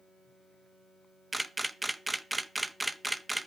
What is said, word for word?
(no speech)